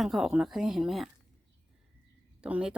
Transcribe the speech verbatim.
เขาออกนะคะนี่เห็นไหมอะตรงนี้